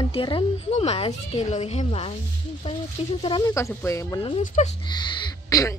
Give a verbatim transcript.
Entierran nomás, que lo dejen mal. Para pisos cerámicos se pueden poner después.